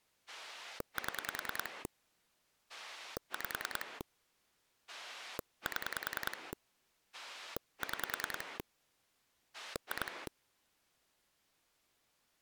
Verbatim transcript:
(no speech)